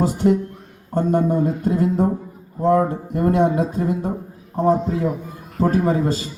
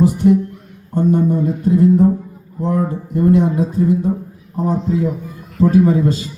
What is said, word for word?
উপস্থিত অন্যান্য নেতৃবৃন্দ, ওয়ার্ড ইউনিয়ন নেতৃবৃন্দ, আমার প্রিয় পটিমারিবাসী,